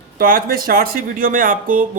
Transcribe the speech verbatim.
तो आज मैं शॉर्ट सी वीडियो में आपको